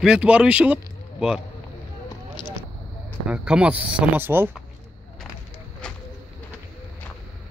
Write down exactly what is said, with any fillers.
Документі бар ешіліп? Бар. КамАЗ самосвал.